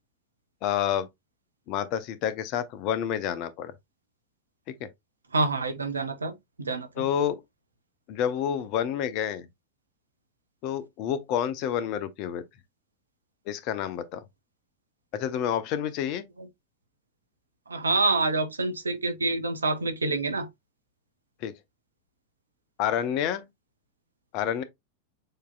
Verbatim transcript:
आ, माता सीता के साथ वन में जाना पड़ा। ठीक है। हाँ हाँ, एकदम जाना था, जाना था। तो जब वो वन में गए तो वो कौन से वन में रुके हुए थे, इसका नाम बताओ। अच्छा, तुम्हें ऑप्शन भी चाहिए? हाँ, आज ऑप्शन से क्योंकि एकदम साथ में खेलेंगे ना। ठीक है। अरण्य, अरण्य,